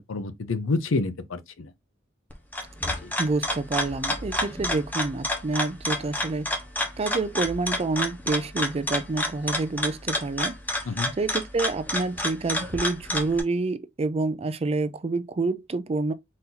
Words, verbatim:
পরবর্তীতে গুছিয়ে নিতে পারছি না। জি। বুঝতে পারলাম। এক্ষেত্রে দেখুন আপনার যেহেতু আসলে কাজের পরিমাণটা অনেক বেশি যেটা আপনার কথা থেকে বুঝতে পারলাম। হু, হু। তো এক্ষেত্রে আপনার যে কাজগুলি জরুরি এবং আসলে খুবই গুরুত্বপূর্ণ